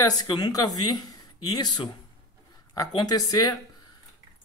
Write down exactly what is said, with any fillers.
que eu nunca vi isso acontecer